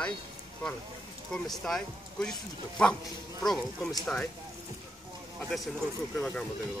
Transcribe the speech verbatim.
Dai, guarda, come stai? Così subito, bam! Prova, come stai? Adesso è con la gamba deve